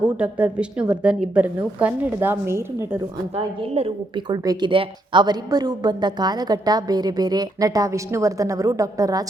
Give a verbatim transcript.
ಹಾಗೂ ಡಾಕ್ಟರ್ ವಿಷ್ಣುವರ್ಧನ್ ಇಬ್ಬರನ್ನು ಕನ್ನಡದ ಮೇರು ನಟರು ಅಂತ ಎಲ್ಲರೂ ಒಪ್ಪಿಕೊಳ್ಬೇಕಿದೆ. ಅವರಿಬ್ಬರು ಬಂದ ಕಾಲಘಟ್ಟ ಬೇರೆ ಬೇರೆ. ನಟ ವಿಷ್ಣುವರ್ಧನ್ ಅವರು ಡಾಕ್ಟರ್ ರಾಜ್